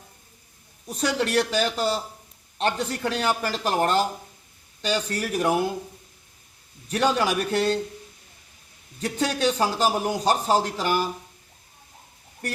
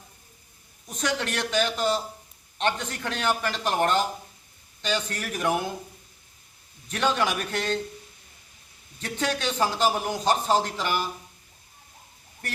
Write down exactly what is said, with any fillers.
ਉਸੇ ਲੜੀਏ ਤਹਿਤ ਅੱਜ ਅਸੀਂ ਖੜੇ ਹਾਂ ਪਿੰਡ ਤਲਵਾੜਾ, ਤਹਿਸੀਲ ਜਗਰਾਉਂ, ਜ਼ਿਲ੍ਹਾ ਲੁਧਿਆਣਾ ਵਿਖੇ, ਜਿੱਥੇ ਕਿ ਸੰਗਤਾਂ ਵੱਲੋਂ ਹਰ ਸਾਲ ਦੀ ਤਰ੍ਹਾਂ